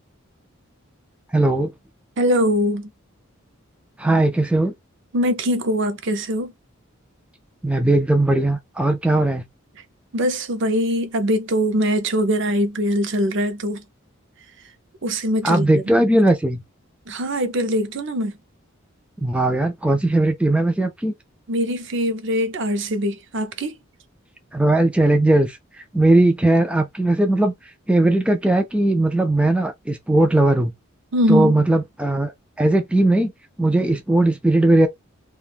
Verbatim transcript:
Hello. Hello. हाय, कैसे हो? मैं ठीक हूँ, आप कैसे हो? मैं भी एकदम बढ़िया। और क्या हो रहा है? बस वही, अभी तो मैच वगैरह आईपीएल चल रहा है तो उसी में आप चल देखते रहा हो है। आईपीएल वैसे? हाँ, आईपीएल देखती हूँ ना मैं। वाह यार, कौन सी फेवरेट टीम है वैसे आपकी? मेरी फेवरेट आरसीबी। आपकी? Royal Challengers. मेरी खैर आपकी वैसे मतलब फेवरेट का क्या है कि मतलब मैं ना स्पोर्ट लवर हूँ। तो हम्म। मतलब एज ए टीम नहीं, मुझे स्पोर्ट स्पिरिट में